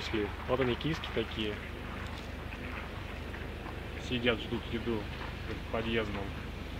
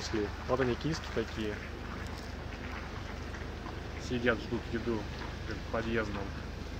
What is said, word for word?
Вот они, киски такие. Сидят, ждут еду перед подъездом.